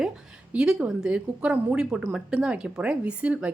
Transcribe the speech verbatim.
இதுக்கு வந்து குக்கரை மூடி போட்டு மட்டும்தான் வைக்க போகிறேன், விசில் வை